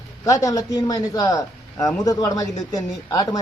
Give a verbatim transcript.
का त्यांना तीन महिन्याचा मुदतवाढ मागितली त्यांनी आठ महिने